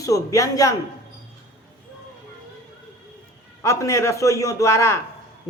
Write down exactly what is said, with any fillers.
सौ व्यंजन अपने रसोइयों द्वारा